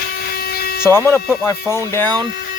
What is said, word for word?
So I'm gonna put my phone down